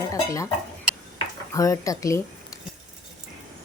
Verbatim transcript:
टाकला, हळद टाकली,